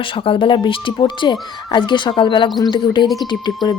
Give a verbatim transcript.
সকালবেলা বৃষ্টি পড়ছে। আজকে সকালবেলা ঘুম থেকে উঠেই দেখি টিপটিপ করে